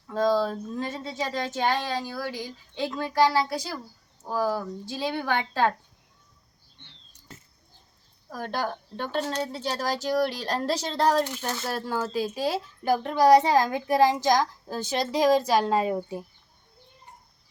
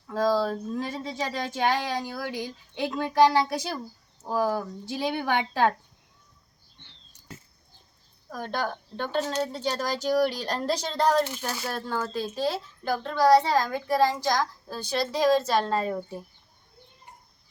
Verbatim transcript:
नरेंद्र जाधवाचे आई आणि वडील एकमेकांना कसे जिलेबी वाटतात. डॉ डॉक्टर नरेंद्र जाधवाचे वडील अंधश्रद्धावर विश्वास करत नव्हते. ते डॉक्टर बाबासाहेब आंबेडकरांच्या श्रद्धेवर चालणारे होते.